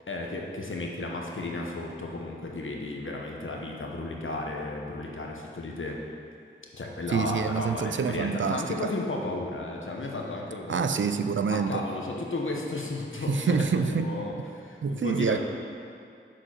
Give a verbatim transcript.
Eh, che, che se metti la mascherina sotto comunque ti vedi veramente la vita brulicare, brulicare sotto di te. Cioè, Sì, sì, è quella una no, sensazione l'esperienza fa anche quasi un fantastica. po' paura, eh. Cioè, a me fa qualche... Ah, sì, Ma sicuramente. cavolo, c'ho tutto questo sotto, cioè, tipo, un po' Sì, sì, dire...